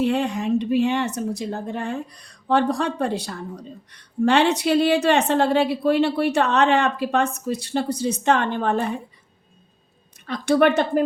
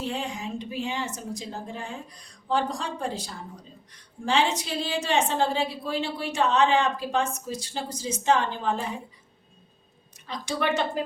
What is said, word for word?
है, हैंग्ड भी हैं, ऐसा मुझे लग रहा है और बहुत परेशान हो रहे हो। मैरिज के लिए तो ऐसा लग रहा है कि कोई ना कोई तो आ रहा है आपके पास, कुछ ना कुछ रिश्ता आने वाला है। अक्टूबर तक में